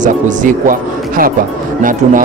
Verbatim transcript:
za kuzikwa hapa na tuna